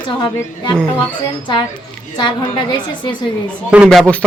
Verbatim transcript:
হবে একটা অক্সিজেন চার চার ঘন্টা যাইছে শেষ হয়ে গেছে কোনো ব্যবস্থা